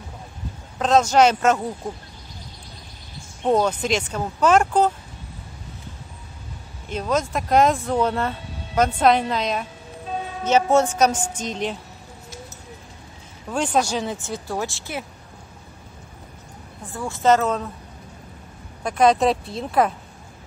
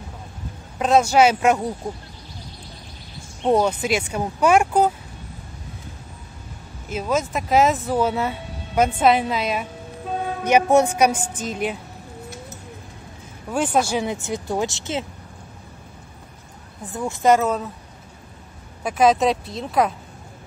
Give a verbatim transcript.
Продолжаем прогулку по Сурецкому парку. И вот такая зона бонсайная в японском стиле. Высажены цветочки с двух сторон. Такая тропинка.